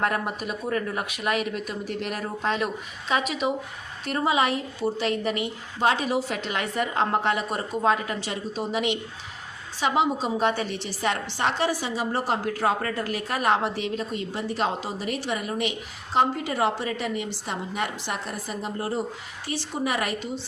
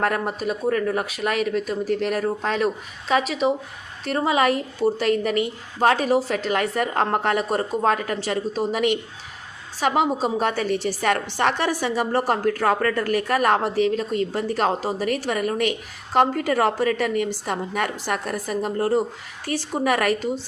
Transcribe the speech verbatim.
మరమ్మతులకు రెండు లక్షల ఇరవై తొమ్మిది వేల రూపాయలు ఖర్చుతో తిరుమలాయి పూర్తయిందని, వాటిలో ఫెర్టిలైజర్ అమ్మకాల కొరకు వాడటం జరుగుతోందని సభాముఖంగా తెలియజేశారు. సహకార సంఘంలో కంప్యూటర్ ఆపరేటర్ లేక లావాదేవీలకు ఇబ్బందిగా అవుతోందని, త్వరలోనే కంప్యూటర్ ఆపరేటర్ నియమిస్తామన్నారు. సహకార సంఘంలోనూ తీసుకున్న రైతు